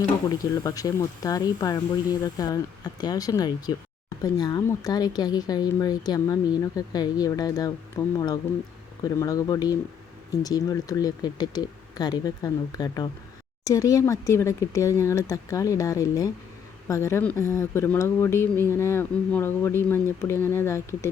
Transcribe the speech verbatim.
ഒക്കെ കുടിക്കുള്ളൂ. പക്ഷേ മുത്താറി പഴം പുഴുങ്ങിയതൊക്കെ അത്യാവശ്യം കഴിക്കും. അപ്പം ഞാൻ മുത്താറിയൊക്കെ ആക്കി കഴിയുമ്പോഴേക്കും അമ്മ മീനൊക്കെ കഴുകി ഇവിടെ ഇതാ ഉപ്പും മുളകും കുരുമുളക് പൊടിയും ഇഞ്ചിയും വെളുത്തുള്ളിയൊക്കെ ഇട്ടിട്ട് കറി വെക്കാൻ നോക്കുക കേട്ടോ. ചെറിയ മത്തി ഇവിടെ കിട്ടിയാൽ ഞങ്ങൾ തക്കാളി ഇടാറില്ലേ, പകരം കുരുമുളക് പൊടിയും ഇങ്ങനെ മുളക് പൊടിയും മഞ്ഞൾപ്പൊടി അങ്ങനെ ഇതാക്കിയിട്ട്